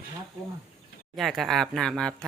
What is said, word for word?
ยายก็อาบน้ำอาบ